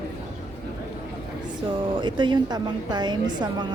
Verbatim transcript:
So, ito yung tamang time sa mga